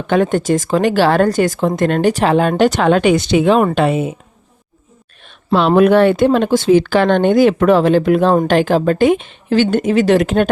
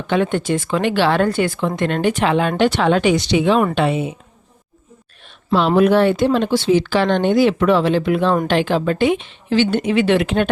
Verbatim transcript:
పక్కలో తెచ్చేసుకొని గారెలు చేసుకొని తినండి. చాలా అంటే చాలా టేస్టీగా ఉంటాయి. మామూలుగా అయితే మనకు స్వీట్ కార్న్ అనేది ఎప్పుడూ అవైలబుల్గా ఉంటాయి కాబట్టి ఇవి ఇవి దొరికిన